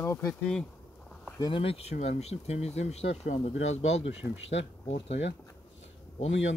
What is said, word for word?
O peteği denemek için vermiştim. Temizlemişler şu anda. Biraz bal döşemişler ortaya. Onun yanında